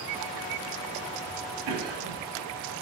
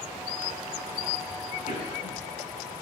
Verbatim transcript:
(no speech)